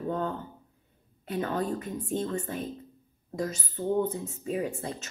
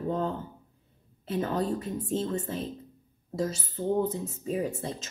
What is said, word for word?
wall, and all you can see was like their souls and spirits like